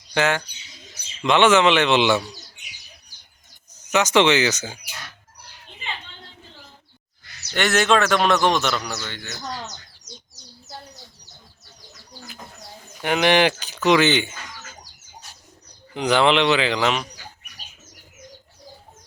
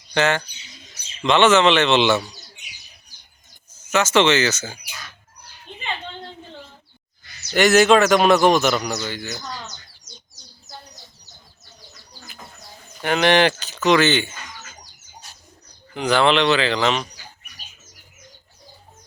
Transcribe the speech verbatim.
হ্যাঁ ভালো ঝামেলাই বললাম, স্বাস্থ্য হয়ে গেছে। এই যে কটা তো মনে কবুতর আপনাকে, ওই যে এনে কি করি ঝামেলায় পড়ে গেলাম।